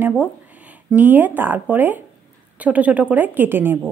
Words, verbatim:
নেব, নিয়ে তারপরে ছোট ছোট করে কেটে নেব।